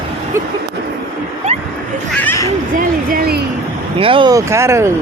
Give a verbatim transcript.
Jelly, jelly. No, Carol.